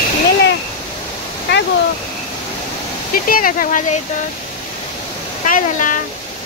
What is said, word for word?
मेले काय गो किती आहे कसा भाज्या येतं काय झाला